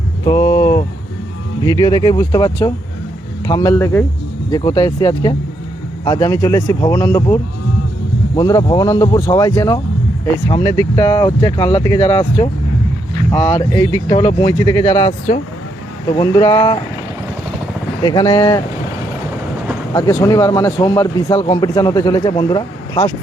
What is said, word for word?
তো ভিডিও দেখেই বুঝতে পারছো, থাম্বনেল দেখেই যে কোথায় এসেছি আজকে। আজ আমি চলে এসেছি ভবানন্দপুর। বন্ধুরা, ভবানন্দপুর সবাই চেনো। এই সামনের দিকটা হচ্ছে কানলা থেকে যারা আসছো, আর এই দিকটা হলো বইচি থেকে যারা আসছো। তো বন্ধুরা, এখানে আজকে শনিবার মানে সোমবার বিশাল কম্পিটিশান হতে চলেছে বন্ধুরা। ফার্স্ট